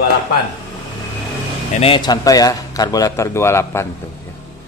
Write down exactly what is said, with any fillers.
dua puluh delapan. Ini contoh ya, karburator dua puluh delapan tuh.